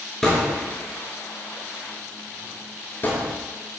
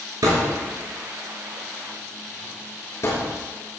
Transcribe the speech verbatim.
(no speech)